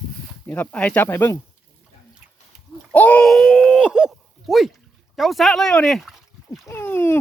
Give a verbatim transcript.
นี่ครับไอ้จับให้เบิ้งโอ้อุ้ยเจ้าสะเลยอ่ะนี่